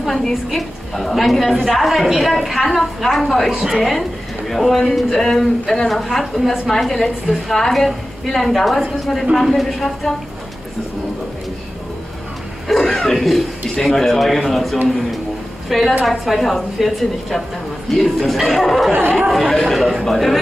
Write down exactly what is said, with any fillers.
von die es gibt. Danke, dass ihr da seid. Jeder kann noch Fragen bei euch stellen und ähm, wenn er noch hat. Und das meint die letzte Frage, wie lange dauert es, bis wir den Wandel geschafft haben? Es ist unabhängig. Ich denke, ich zwei Generationen Minimum. Trailer sagt zweitausendvierzehn, ich glaube, da haben wir es.